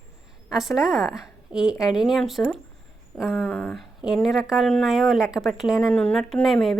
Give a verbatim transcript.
అసలు ఈ అడేనియమ్స్ ఎన్ని రకాలు ఉన్నాయో లెక్క పెట్టలేనని ఉన్నట్టున్నాయి మేబీ.